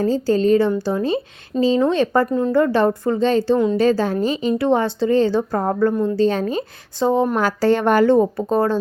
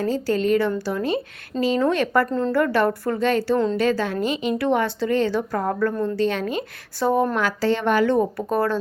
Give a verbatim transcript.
అని తెలియడంతో నేను ఎప్పటి నుండో డౌట్ఫుల్గా అయితే ఉండేదాన్ని. ఇంటి వాస్తులో ఏదో ప్రాబ్లం ఉంది అని. సో మా అత్తయ్య వాళ్ళు ఒప్పుకోవడం